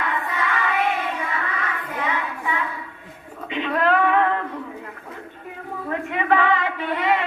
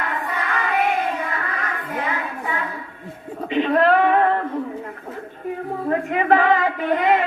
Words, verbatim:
मुझ बात है